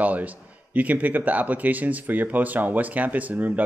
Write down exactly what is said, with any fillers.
dollars. You can pick up the applications for your poster on West Campus and room